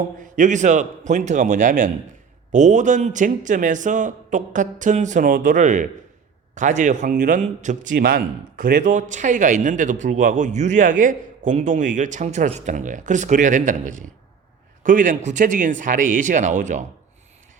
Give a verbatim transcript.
여기서 포인트가 뭐냐면 모든 쟁점에서 똑같은 선호도를 가질 확률은 적지만 그래도 차이가 있는데도 불구하고 유리하게 공동이익을 창출할 수 있다는 거예요. 그래서 거래가 된다는 거지. 거기에 대한 구체적인 사례 예시가 나오죠.